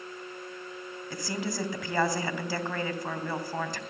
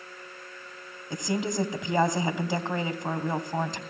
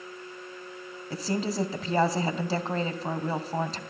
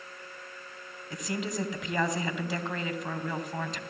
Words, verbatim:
It seemed as if the piazza had been decorated for a real font.